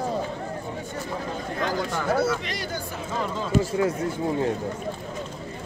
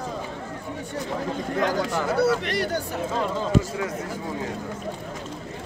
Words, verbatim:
بعيد هسه.